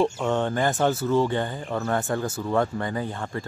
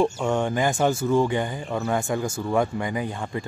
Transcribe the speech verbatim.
तो नया साल शुरू हो गया है और नया साल का शुरुआत मैंने यहाँ पे